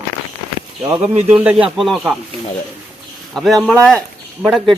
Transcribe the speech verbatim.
രോഗം ഇതുണ്ടെങ്കിൽ അപ്പൊ നോക്കാം. അപ്പൊ നമ്മളെ ഇവിടെ